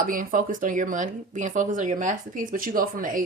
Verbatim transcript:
being focused on your money, being focused on your masterpiece, but you go from the eight